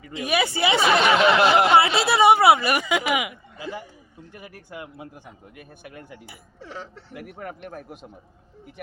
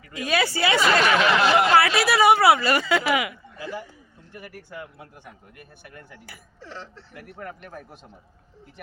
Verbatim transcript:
Yes yes party तर no problem. तुमच्यासाठी एक मंत्र सांगतो जे हे सगळ्यांसाठी कधी पण आपल्या बायको समोर